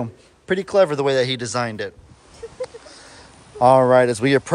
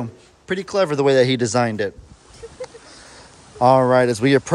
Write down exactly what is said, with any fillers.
Pretty clever the way that he designed it. All right, as we approach